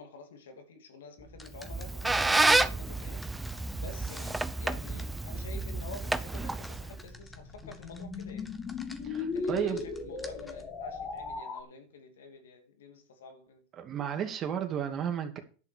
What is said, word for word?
خلاص مش هيبقى فيه شغلانه اسمها خدمه عملاء. بس انا شايف ان هو الناس هتفكر في الموضوع كده ايه. طيب شايف الموضوع ما ينفعش يتعمل يعني او لا يمكن يتعمل يعني ليه مستصعبه كده. معلش برضو انا مهما